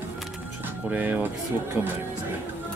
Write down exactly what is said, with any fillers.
ちょっとこれはすごく興味ありますね。